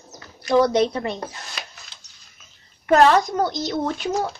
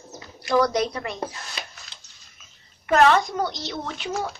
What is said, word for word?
Eu odeio também. Próximo e último